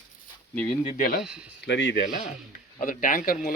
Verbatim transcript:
ನೀವು ಹಿಂದಿದೆಯಲ್ಲ ಸ್ಲರಿ ಇದೆಯಲ್ಲ ಅದು ಟ್ಯಾಂಕರ್ ಮೂಲಕ